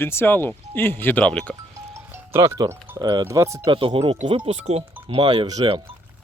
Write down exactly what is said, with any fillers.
диференціалу і гідравліка. Трактор двадцять п'ятого року випуску, має вже